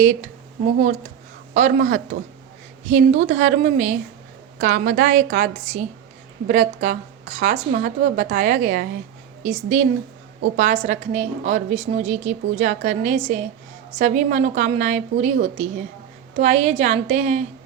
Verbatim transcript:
Date, मुहूर्त और महत्व। हिंदू धर्म में कामदा एकादशी व्रत का खास महत्व बताया गया है। इस दिन उपवास रखने और विष्णु जी की पूजा करने से सभी मनोकामनाएं पूरी होती हैं। तो आइए जानते हैं